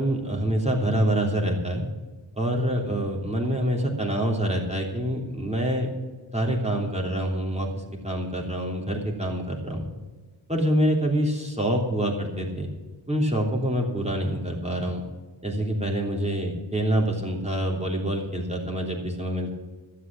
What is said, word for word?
मन हमेशा भरा-भरा सा रहता है और अ, मन में हमेशा तनाव सा रहता है कि मैं सारे काम कर रहा हूँ, ऑफ़िस के काम कर रहा हूँ, घर के काम कर रहा हूँ, पर जो मेरे कभी शौक हुआ करते थे, उन शौकों को मैं पूरा नहीं कर पा रहा हूँ। जैसे कि पहले मुझे खेलना पसंद था, वॉलीबॉल खेलता था मैं जब भी समय मिलता